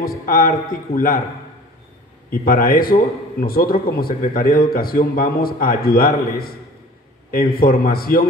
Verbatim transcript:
a articular, y para eso nosotros como Secretaría de Educación vamos a ayudarles en formación